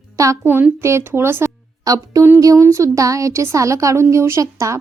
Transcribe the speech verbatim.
टाकून ते थोडंसं आपटून घेऊन सुद्धा याचे सालं काढून घेऊ शकता.